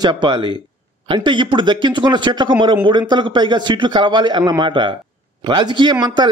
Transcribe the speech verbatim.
చెప్పాలి. అంటే ఇప్పుడు దక్కించుకున్న సీట్లకు మరో మూడింతలకు పైగా సీట్లు కలవాలి అన్నమాట. రాజకీయం అంతా